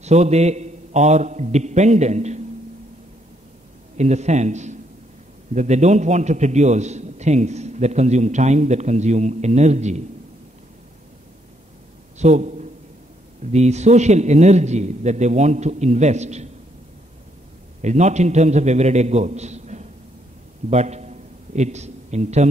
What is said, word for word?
So they are dependent in the sense that they don't want to produce things that consume time, that consume energy. So the social energy that they want to invest is not in terms of everyday goods, but it's in terms